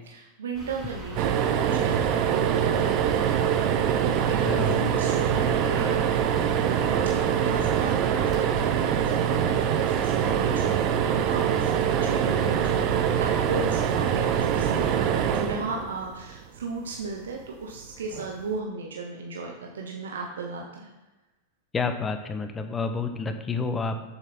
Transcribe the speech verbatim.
Winter wheels push forward and fast जब यहाँ fruits मिलते हैं तो उसके साथ वो हम नेचर में एंजॉय करते हैं जिनमें एप्पल आता है। क्या बात है! मतलब अ, बहुत लकी हो आप